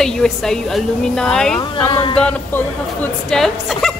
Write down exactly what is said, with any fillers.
U S I U alumni. Oh, I'm gonna follow her footsteps.